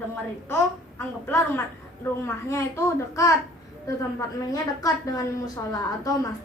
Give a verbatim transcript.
Dengar itu, anggaplah rumah rumahnya itu dekat, tempat mainnya dekat dengan musola atau masjid.